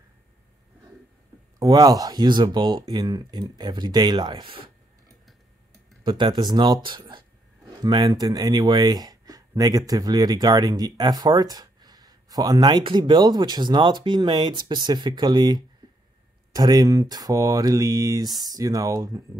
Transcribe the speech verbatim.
well, usable in, in everyday life. But that is not meant in any way negatively regarding the effort. For a nightly build, which has not been made specifically trimmed for release, you know,